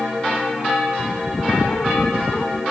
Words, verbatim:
(no speech)